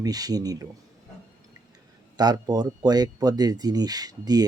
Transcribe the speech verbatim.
মিশিয়ে নিল। তারপর কয়েক পদের জিনিস দিয়ে